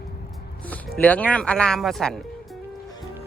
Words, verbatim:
เหลืองงามอารามว่าสัน